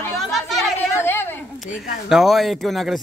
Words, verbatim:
No, es que una